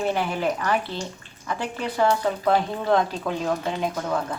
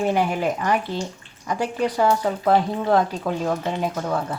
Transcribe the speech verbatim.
ಬೇವಿನ ಎಲೆ ಹಾಕಿ ಅದಕ್ಕೆ ಸಹ ಸ್ವಲ್ಪ ಹಿಂಗು ಹಾಕಿಕೊಳ್ಳಿ ಒಗ್ಗರಣೆ ಕೊಡುವಾಗ.